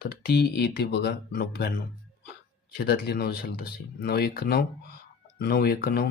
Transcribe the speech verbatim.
तर ती येते बघा नव्याण्णव. छेदातली नऊ झाली तशी नऊ एक नऊ नऊ एक नऊ